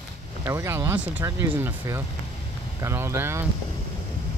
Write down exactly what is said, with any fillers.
Yeah, we got lots of turkeys in the field. Got all down.